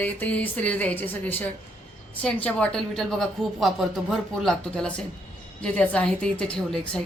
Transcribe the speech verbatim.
इथे इस्त्रीला द्यायचे सगळे शर्ट. सेंटच्या बॉटल बिटल बघा खूप वापरतो, भरपूर लागतो त्याला सेंट. जे त्याचं आहे ते इथे ठेवलं एक साईड.